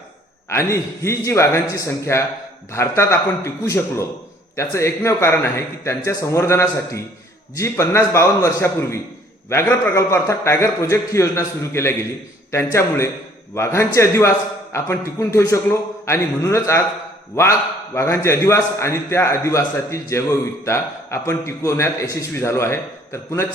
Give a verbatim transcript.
आणि ही जी वाघांची संख्या भारतात आपण टिकू शकलो त्याचं एकमेव कारण आहे की त्यांच्या संवर्धनासाठी जी पन्नास बावन्न वर्षापूर्वी व्याघ्र प्रकल्प अर्थात टायगर प्रोजेक्ट ही योजना सुरू केल्या गेली, त्यांच्यामुळे वाघांचे अधिवास आपण टिकून ठेवू शकलो. आणि म्हणूनच आज वाघ, वाघांचे अधिवास आणि त्या अधिवासातील जैवविविधता आपण टिकवण्यात यशस्वी झालो आहे. तर पुन्हा